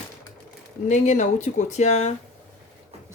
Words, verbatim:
ndenge nauti kotia